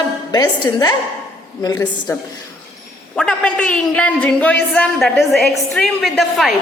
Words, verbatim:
best in the military system. What happened to England? Jingoism, that is extreme with the fight.